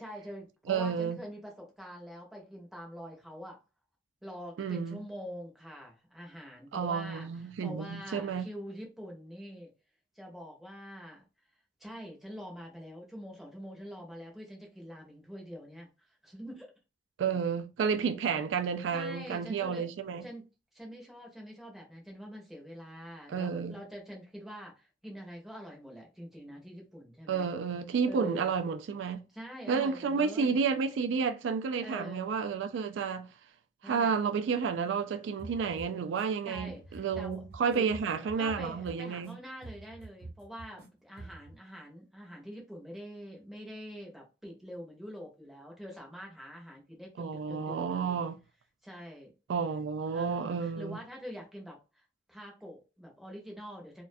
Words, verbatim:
ใช่เธอเพเราะว่าฉันเคยออมีประสบการณ์แล้วไปกินตามรอยเขาอะรออืเป็นชั่วโมมงค่ะอาหารเพอ๋อราะว่าเพเห็นราะว่าใช่ไหมคิวญี่ปุ่นนี่จะบอกว่าใช่ฉันรอมาไปแล้วชั่วโมงสองชั่วโมงฉันรอมาแล้วเพื่อฉันจะกินราเมงถ้วยเดียวเนี้ย เออก็เลยผิดแผนการเดินทาใช่งการเที่ยวฉันก็เลยเลยใช่ไหมฉันฉันไม่ชอบฉันไม่ชอบแบบนั้นฉันว่ามันเสียเวลาเอแล้วเราอจะฉันคิดว่ากินอะไรก็อร่อยหมดแหละจริงๆนะที่ญี่ปุ่นใช่เออไหมเออที่เออญี่ปุ่นอร่อยหมดใช่ไหมใช่อแล้วร่อยหมเขาไม่ซีดเลยเรียสไม่ซีเรียสฉันก็เลยเอถามไงว่าอเออแล้วเธอจะถ้านั่นแหละเราไปเที่ยวแถวนั้นเราจะกินที่ไหนกันหรือว่ายังไงใช่เราแต่ว่าค่อยไปคือหาข้างหก็ไปน้าเหรอหรือยังไงไปหาข้างหน้าเลยได้เลยเพราะว่าอาหารอาหารอาหารที่ญี่ปุ่นไม่ได้ไม่ได้แบบปิดเร็วเหมือนยุโรปอยู่แล้วเธอสามารถหาอาหารกินได้จอ๋อนดึกจนดื่นเลยใช่ อ๋อเออเออหรือว่าถ้าเธออยากกินแบบทาโกะแบบออริจินอลเดี๋ยวฉัน